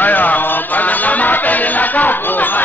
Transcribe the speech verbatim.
Aya.